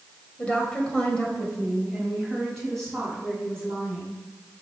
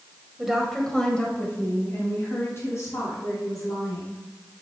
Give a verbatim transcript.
The doctor climbed up with me, and we hurried to the spot where he was lying.